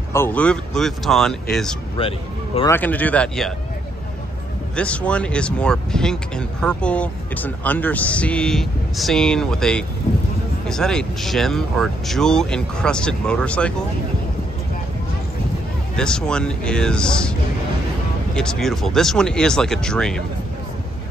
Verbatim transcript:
Oh, Louis, Louis Vuitton is ready, but we're not going to do that yet. This one is more pink and purple. It's an undersea scene with a, is that a gem or jewel encrusted motorcycle? This one is, it's beautiful. This one is like a dream.